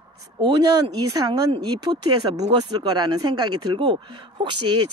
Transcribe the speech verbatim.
오 년 이상은 이 포트에서 묵었을 거라는 생각이 들고, 혹시